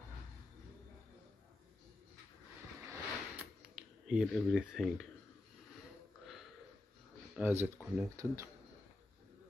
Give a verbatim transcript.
Here everything as it connected.